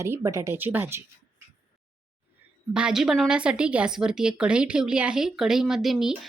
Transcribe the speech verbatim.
बटाट्याची भाजी. भाजी बनवण्यासाठी गॅसवरती एक कढई ठेवली आहे. कढईमध्ये मी